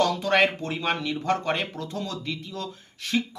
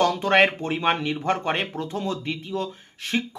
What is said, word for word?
অন্তরায়ের পরিমাণ নির্ভর করে প্রথম ও দ্বিতীয় শিক্ষক